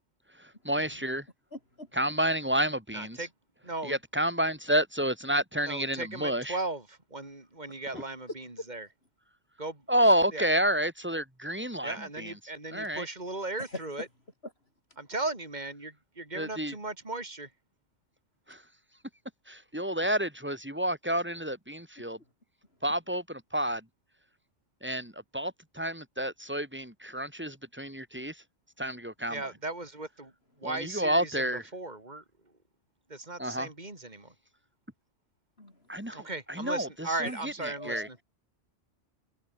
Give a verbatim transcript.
moisture, combining lima beans. Take, no. You got the combine set, so it's not turning no, it into take them mush. At twelve when when you got lima beans there. Go. Oh, okay, yeah. all right. So they're green lima yeah, and then beans. You, and then all you right. push a little air through it. I'm telling you, man, you're you're giving the, up the, too much moisture. The old adage was you walk out into that bean field, pop open a pod, and about the time that that soybean crunches between your teeth, it's time to go combine. Yeah, that was with the Y you series go out there, before. We're that's not the uh-huh. same beans anymore. I know. Okay, I I'm know. Listening. This All right, I'm sorry, I'm Gary. listening.